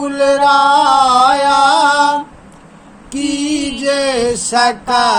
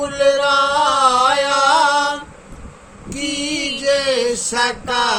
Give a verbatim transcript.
फुलराया कीजे सका